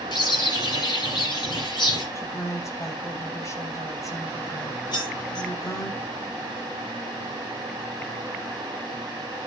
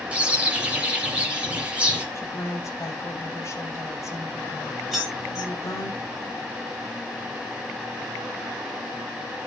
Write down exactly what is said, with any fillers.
Technology like revolutions and example like Amazon